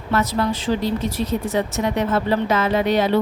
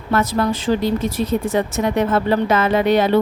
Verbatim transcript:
মাছ মাংস ডিম কিছুই খেতে চাচ্ছে না, তাই ভাবলাম ডাল আর এই আলু